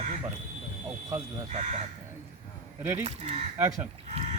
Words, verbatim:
बरोबर और फर्स्ट जो है सो आपका हाथ में आएगा। Ready action.